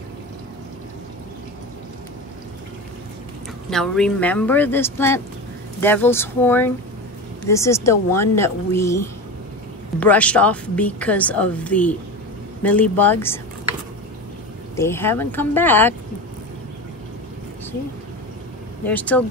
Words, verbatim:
Now remember this plant, devil's horn? This is the one that we brushed off because of the mealybugs. They haven't come back. See? They're still